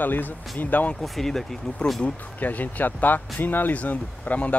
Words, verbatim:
Fortaleza, vim dar uma conferida aqui no produto que a gente já está finalizando para mandar